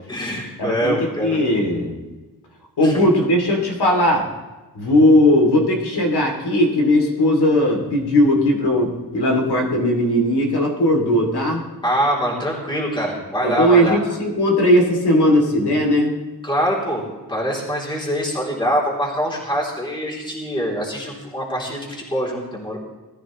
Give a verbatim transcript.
Ela É, tem que cara. ter. Ô, Guto, deixa eu te falar. Vou, vou ter que chegar aqui, que minha esposa pediu aqui pra eu ir lá no quarto da minha menininha, que ela acordou, tá? Ah, mano, tranquilo, cara. Vai lá, Então vai a lá. gente se encontra aí essa semana, se der, né? Claro, pô. Parece mais vezes aí, só ligar. Vamos marcar um churrasco aí e a gente assiste uma partida de futebol junto, demorou?